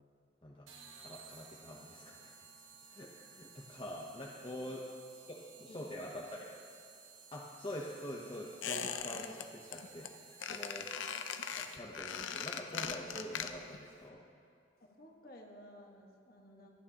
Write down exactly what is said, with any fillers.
なんだ空空手かですかとか、なんかこう焦点当たったり、あ、そうですそうですそうです、山本さんでしたっけ、そのキャンペーンですけど、なんか今回そういうのなかったんですか？今回はあのなんか